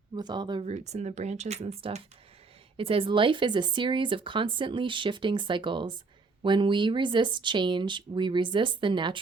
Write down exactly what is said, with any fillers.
with all the roots and the branches and stuff. It says, life is a series of constantly shifting cycles. When we resist change, we resist the natural